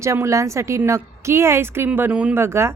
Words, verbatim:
च्या मुलांसाठी नक्की आईस्क्रीम बनवून बघा.